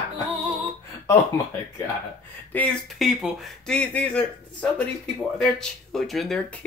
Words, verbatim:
Oh my God. These people, these, these are, some of these people, they're children, they're kids.